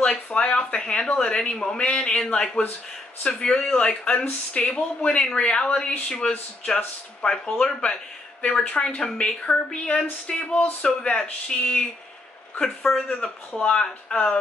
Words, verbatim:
like fly off the handle at any moment and like was severely like unstable, when in reality she was just bipolar, but they were trying to make her be unstable so that she could further the plot of